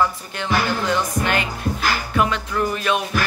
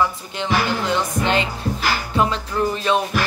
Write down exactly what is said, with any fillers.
Once again like a little snake coming through your